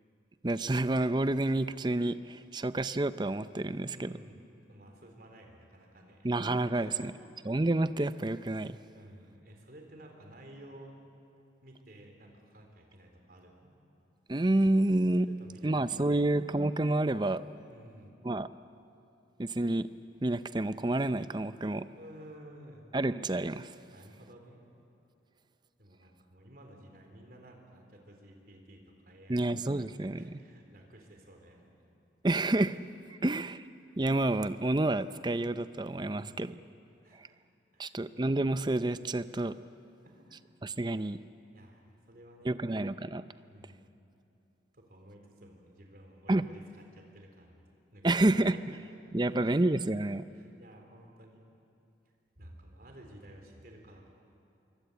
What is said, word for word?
でちょっとこのゴールデンウィーク中に消化しようとは思ってるんですけど、まあ進まないね、なかなかね。なかなかですね。オンデマってやっぱ良くない。うん。え、それってなんか内容見てなんか書かなきゃいけないとかあるの？うーそれとも見ん、まあそういう科目もあれば、うん。まあ別に見なくても困らない科目もうーん。あるっちゃあります。なるほどね。でもなんかもう今の時代みんななんかチャット ジーピーティー とか い エーアイ や、とかで そうですよね。楽してそうだよね。いや、まあまあ、ものは使いようだとは思いますけど、ちょっと何でもそれでやっちゃうと、さすがにいや、それはね、良くないのかなと。うん。とか思いつつも自分は割と使っちゃってるから抜け出せないんだよね。やっぱ便利ですよね。いや、本当になんかもうある時代を知ってるから